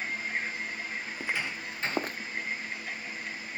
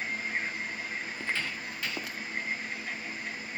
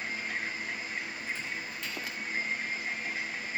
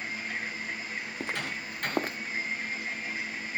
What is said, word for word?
(no speech)